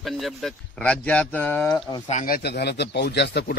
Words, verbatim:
पंजाब राज्यात सांगायचं झालं तर पाऊस जास्त कुठं